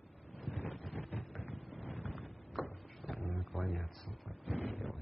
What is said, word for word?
Наклоняться.